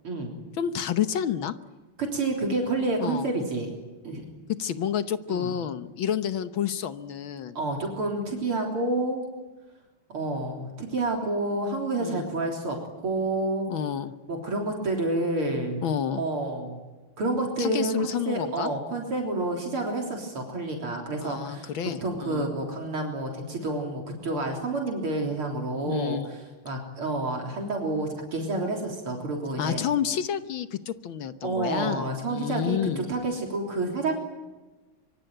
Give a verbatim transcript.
응. 좀 다르지 않나? 그치, 그게 권리의 어. 컨셉이지. 그치, 뭔가 조금 이런 데서는 볼 수 없는. 어, 조금 특이하고, 어, 특이하고, 한국에서 잘 구할 수 없고, 어. 뭐 그런 것들을, 어, 어 그런 것들 타겟으로 삼은 건가? 어, 컨셉으로 시작을 했었어, 컬리가. 그래서 아, 그래? 보통 그, 뭐, 강남, 뭐, 대치동, 뭐, 그쪽 아, 사모님들 대상으로 음. 막, 어, 한다고 작게 시작을 했었어. 그리고 아, 이제. 처음 시작이 그쪽 동네였던 어, 거야? 처음 시작이 음. 그쪽 타겟이고, 그 사장,